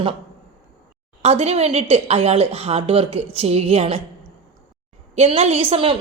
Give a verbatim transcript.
അതിനു വേണ്ടിയിട്ട് അയാൾ ഹാർഡ് വർക്ക് ചെയ്യുകയാണ്. എന്നാൽ ഈ സമയം